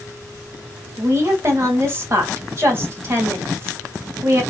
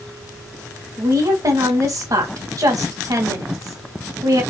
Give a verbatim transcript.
We have been on this spot just ten minutes. We have